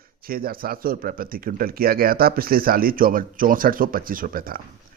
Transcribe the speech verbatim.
छः हज़ार सात सौ रुपये प्रति क्विंटल किया गया था। पिछले साल ये चौवन चौंसठ सौ पच्चीस रुपये था।